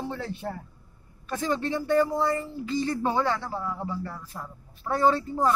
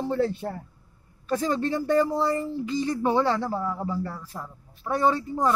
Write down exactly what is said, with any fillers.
ambulansya. Kasi pag binantayan mo nga yung gilid mo, wala na, makakabangga ka sa harap mo. Priority mo